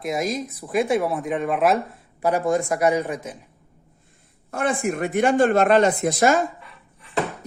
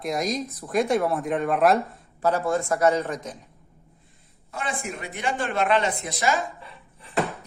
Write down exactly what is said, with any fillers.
Queda ahí, sujeta y vamos a tirar el barral para poder sacar el retén. Ahora sí, retirando el barral hacia allá